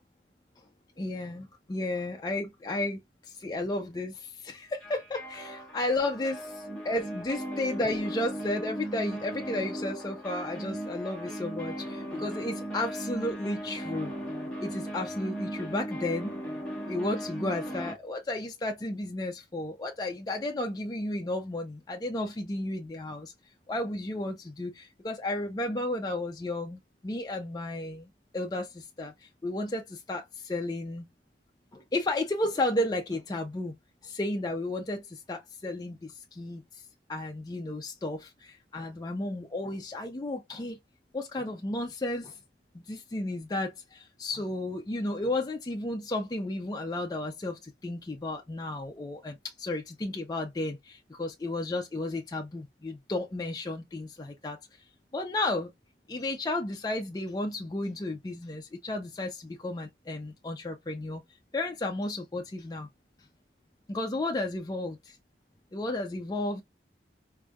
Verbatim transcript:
Yeah, yeah. I I see. I love this. I love this. It's this thing that you just said. Everything, everything that you've said so far. I just I love it so much because it's absolutely true. It is absolutely true. Back then, you want to go and start. What are you starting business for? What are you? Are they not giving you enough money? Are they not feeding you in their house? Why would you want to do? Because I remember when I was young, me and my elder sister, we wanted to start selling. In fact, it even sounded like a taboo saying that we wanted to start selling biscuits and you know stuff. And my mom would always, "Are you okay? What kind of nonsense this thing is that?" So you know, it wasn't even something we even allowed ourselves to think about now, or um, sorry, to think about then, because it was just it was a taboo. You don't mention things like that. But now, if a child decides they want to go into a business, a child decides to become an um, entrepreneur, parents are more supportive now because the world has evolved. The world has evolved.